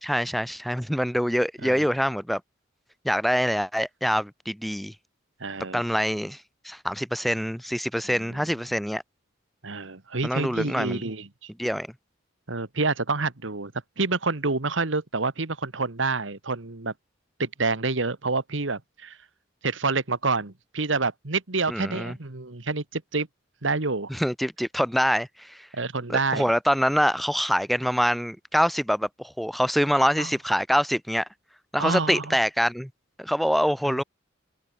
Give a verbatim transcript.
ใช่ใช่ใช่มันมันดูเยอะเยอะอยู่ถ้าหมดแบบอยากได้ระยะยาวแบบดีเอๆแบบกำไรอสามสิบเปอร์เซ็นต์สี่สิบเปอร์เซ็นต์ห้าสิบเปอร์เซ็นต์เนี้ยเออเฮ้ยมันต้องดูลึเทคนิคดีกหน่อยมันนิดเดียวเองเออพี่อาจจะต้องหัดดูแต่พี่เป็นคนดูไม่ค่อยลึกแต่ว่าพี่เป็นคนทนได้ทนแบบติดแดงได้เยอะเพราะว่าพี่แบบเทรดฟอเร็กมาก่อนพี่จะแบบนิดเดียวอืแค่นี้อืมมแค่นี้จิ๊บจิ๊บได้อยู่จิบจิบทนได้เออทนได้แล้วโอ้โหแล้วตอนนั้นอ่ะเขาขายกันประมาณเก้าสิบแบบแบบโอ้โหเขาซื้อมาร้อยสี่สิบขายเก้าสิบเงี้ยแล้วอ๋อเขาสติแตกกันเขาบอกว่าโอ้โห